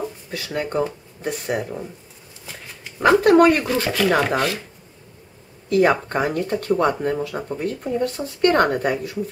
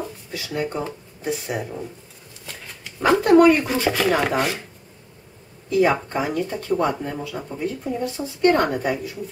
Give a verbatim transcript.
pysznego deseru. Mam te moje gruszki nadal i jabłka, nie takie ładne można powiedzieć, ponieważ są zbierane, tak jak już mówiłam.